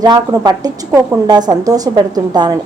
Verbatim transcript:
రాకును పట్టించుకోకుండా సంతోషపెడుతుంటానని